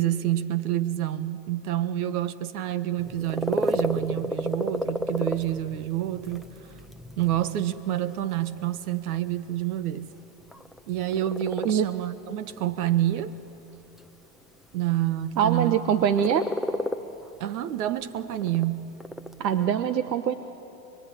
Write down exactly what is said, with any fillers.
assim, tipo, na televisão. Então, eu gosto, tipo assim, ah, eu vi um episódio hoje, amanhã eu vejo outro, daqui dois dias eu vejo outro. Não gosto de tipo, maratonar, tipo, não sentar e ver tudo de uma vez. E aí eu vi uma que chama Alma de Companhia. Na, Alma na... de Companhia? Aham, uhum, Dama de Companhia. A Dama de Companhia.